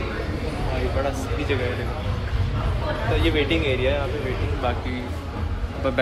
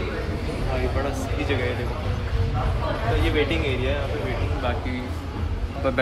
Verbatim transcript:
भाई बड़ा सही जगह है देखो। तो ये वेटिंग एरिया है, यहाँ पे वेटिंग, बाकी